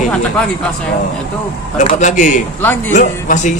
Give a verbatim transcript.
ngacak lagi kelasnya. Oh. Itu dapat lagi. Lagi. Lu masih